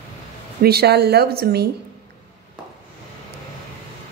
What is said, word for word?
Vishal loves me.